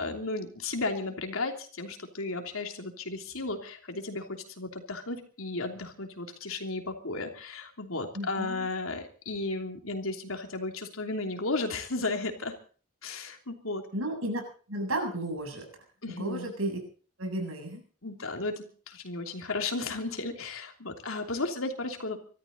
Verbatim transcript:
А, ну, себя не напрягать тем, что ты общаешься вот через силу, хотя тебе хочется вот отдохнуть и отдохнуть вот в тишине и покое. Вот. Мгм. А, и я надеюсь, тебя хотя бы чувство вины не гложет за это. Вот. Ну, ино иногда гложет. Мгм. Гложет и и чувство вины. Да, но это тоже не очень хорошо на самом деле. Вот. А позволь задать парочку